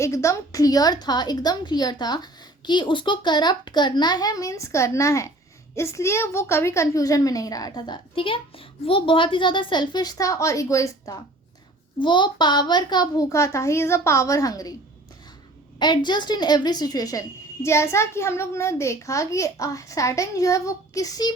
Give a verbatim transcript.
एकदम क्लियर था, एकदम क्लियर था कि उसको करप्ट करना है मीन्स करना है, इसलिए वो कभी कन्फ्यूजन में नहीं रहा था, ठीक है। वो बहुत ही ज़्यादा सेल्फिश था और इगोइस्ट था, वो पावर का भूखा था, he is a power hungry, adjust in every situation. जैसा कि हम लोग ने देखा कि सैटर्न जो है वो किसी